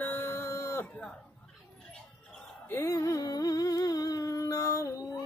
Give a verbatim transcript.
إن